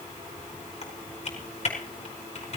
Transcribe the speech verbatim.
(no speech)